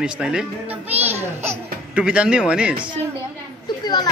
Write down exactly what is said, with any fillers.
तैँले टुपी जान्दियौ भनिस्?